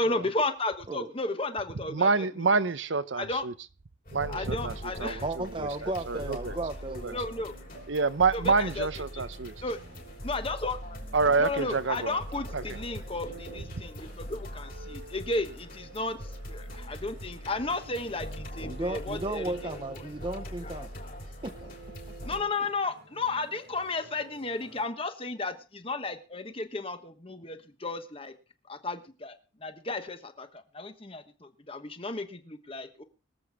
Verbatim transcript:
No, no, before I go talk. No, before I go talk. Mine, mine is short and sweet. Mine is short and sweet. I don't. I'll go after. I'll go after. No, no. Yeah, my, no, mine is just short and sweet. No, no, I just want. All right, no, okay, no, no. I don't put okay. the link of the this thing so people can see it. Again, it is not. I don't think. I'm not saying like it's a. You don't. You don't watch them, you don't think that. No, no, no, no, no, no. I didn't come here citing Enrique. I'm just saying that it's not like Enrique came out of nowhere to just like attack the guy. Now the guy first attack him. Now wait till me at the talk with that. We should not make it look like. Oh,